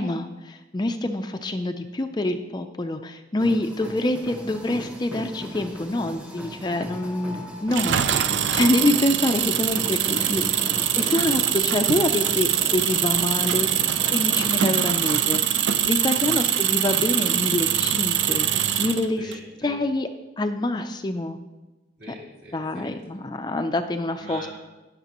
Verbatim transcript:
Ma noi stiamo facendo di più per il popolo. Noi dovrete dovresti darci tempo. No zi, cioè non no. Cioè devi pensare che comunque tu sì, esatto, cioè voi avete se vi va male quindicimila euro al mese. L'italiano se gli va bene millecinque, millesei al massimo. Cioè Sì, sì, sì, dai, sì. ma andate in una fossa. Ma